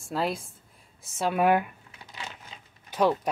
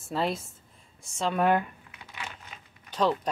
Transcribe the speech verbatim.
It's nice summer tote bag.